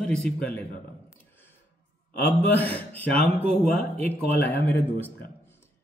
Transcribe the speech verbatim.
Receive कर लेता था। अब शाम को हुआ, एक कॉल आया मेरे दोस्त का,